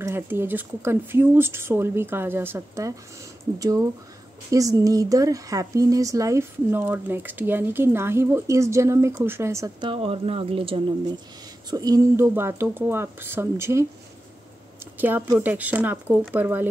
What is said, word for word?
रहती है, जिसको कंफ्यूज्ड सोल भी कहा जा सकता है, जो is neither happy in his life nor next, यानी कि ना ही वो इस जन्म में खुश रह सकता और ना अगले जन्म में। सो इन दो बातों को आप समझें, क्या प्रोटेक्शन आपको ऊपर वाले